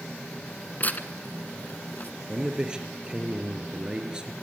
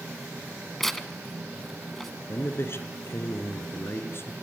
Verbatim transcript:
From the Bishop came in the latest